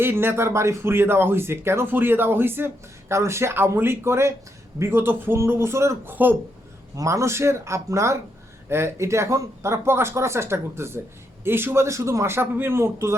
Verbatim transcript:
এই নেতার বাড়ি ফুরিয়ে দেওয়া হয়েছে। কেন ফুরিয়ে দেওয়া হয়েছে? কারণ সে আওয়ামী লীগ করে বিগত পনেরো বছরের ক্ষোভ মানুষের আপনার এটা এখন তারা প্রকাশ করার চেষ্টা করতেছে। এই সুবাদে শুধু মাশরাফি বিন মুর্তজা